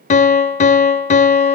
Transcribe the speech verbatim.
(no speech)